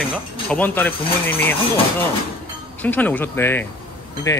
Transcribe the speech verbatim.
저번 달에 부모님이 한국 와서 춘천에 오셨대. 근데